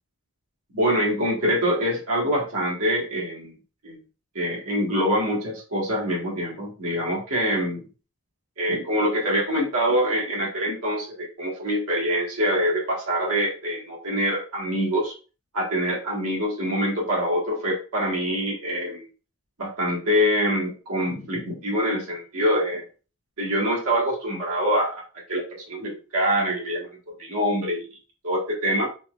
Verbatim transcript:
Bueno, en concreto es algo bastante eh, eh, que engloba muchas cosas al mismo tiempo. Digamos que eh, como lo que te había comentado en, en aquel entonces, de cómo fue mi experiencia de, de pasar de, de no tener amigos a tener amigos de un momento para otro, fue para mí eh, bastante mm, conflictivo en el sentido de, de yo no estaba acostumbrado a, a que las personas me buscaran y me llamaran por mi nombre y, y todo este tema.